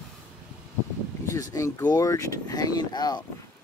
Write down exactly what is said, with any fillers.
He's just engorged, hanging out.